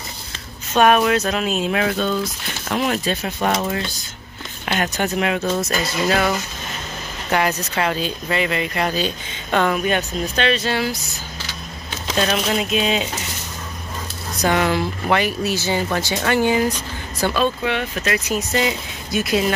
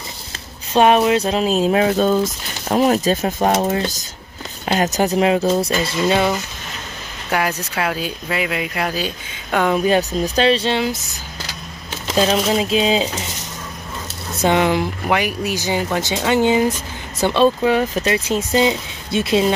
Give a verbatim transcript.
flowers. I don't need any marigolds. I want different flowers. I have tons of marigolds, as you know. Guys, it's crowded. Very, very crowded. Um, we have some nasturtiums that I'm going to get. Some white legion bunch of onions. Some okra for thirteen cents. You can